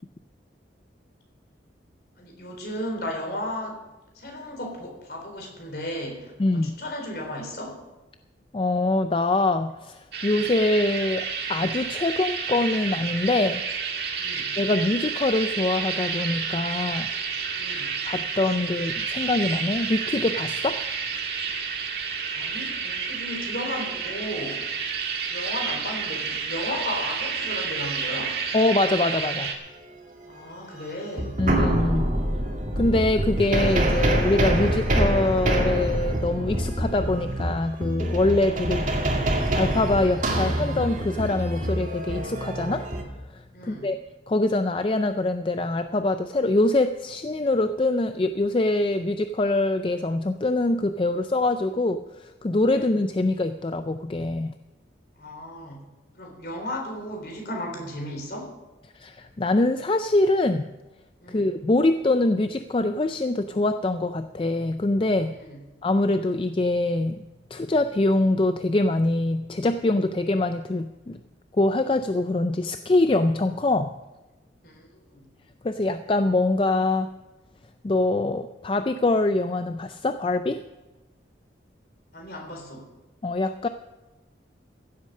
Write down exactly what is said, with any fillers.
아니, 요즘 나 영화 새로운 거 보, 봐보고 싶은데 뭐 음. 추천해줄 영화 있어? 어, 나 요새 아주 최근 거는 아닌데 응, 내가 뮤지컬을 좋아하다 보니까 응. 봤던 게 생각이 나네. 위키드 봤어? 아니, 오티비 드라마 보고 영화는 안 봤는데 영화가 아동 수련을 한 거야? 어, 맞아, 맞아, 맞아. 아, 그래? 음, 음. 근데 그게 이제 우리가 뮤지컬에 너무 익숙하다 보니까 그 원래 되게 알파바 역할 했던 그 사람의 목소리에 되게 익숙하잖아? 응, 근데 거기서는 아리아나 그란데랑 알파바도 새로 요새 신인으로 뜨는 요, 요새 뮤지컬계에서 엄청 뜨는 그 배우를 써가지고 그 노래 듣는 재미가 있더라고 그게. 아, 그럼 영화도 뮤지컬만큼 재미있어? 나는 사실은 응, 그 몰입도는 뮤지컬이 훨씬 더 좋았던 것 같아. 근데 응, 아무래도 이게 투자 비용도 되게 많이 제작 비용도 되게 많이 들고 해가지고 그런지 스케일이 엄청 커. 응. 그래서 약간 뭔가 너 바비걸 영화는 봤어? 바비? 아니, 안 봤어. 어, 약간